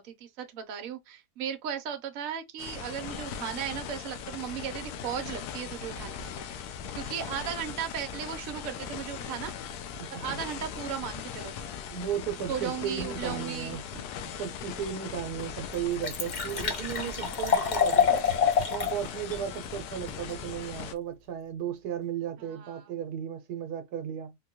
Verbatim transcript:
होती थी, सच बता रही हूँ। मेरे को ऐसा होता था कि अगर मुझे उठाना है ना तो ऐसा लगता था, मम्मी कहती थी फौज लगती है तुझे उठाने में। क्योंकि आधा घंटा पहले वो शुरू करते थे मुझे उठाना, और आधा घंटा पूरा मान के चलो वो तो सो सबके जाऊंगी, स्कूल में उठ काम जाऊंगी। है, सबके स्कूल में काम है, सबका यही रहता है। स्कूल स्कूल में सबको दिक्कत रहता था। वहाँ पहुँचने के बाद सबको अच्छा लगता था कि नहीं यार अब अच्छा है, दोस्त यार मिल जाते हैं, हाँ। बातें कर ली, मस्ती मजाक कर लिया।